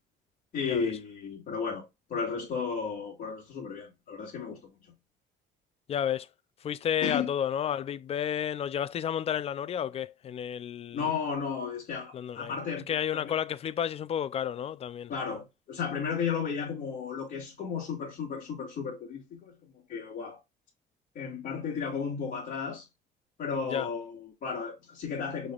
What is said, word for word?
Ya ves. Y, pero bueno, por el resto, por el resto súper bien. La verdad es que me gustó mucho. Ya ves. Fuiste a todo, ¿no? Al Big Ben. ¿Os llegasteis a montar en la Noria o qué? En el No, no, es que a- London Eye. Es que aparte, hay una cola que flipas y es un poco caro, ¿no? También. claro, o sea, primero que yo lo veía como lo que es como súper, súper, súper, súper turístico, es como que, guau, en parte tira como un poco atrás, Ya. pero claro, sí que te hace como